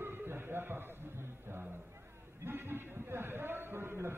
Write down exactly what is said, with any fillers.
Interprète par Sylvain Cal. L'équipe interprète